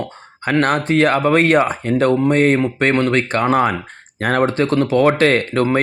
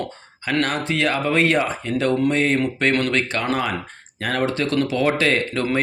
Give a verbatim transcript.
അന്നാത്തിയ അബവയ്യ, എൻ്റെ ഉമ്മയെയും ഉപ്പയും ഒന്ന് പോയി കാണാൻ ഞാൻ അവിടത്തേക്കൊന്ന് പോകട്ടെ, എൻ്റെ ഉമ്മയും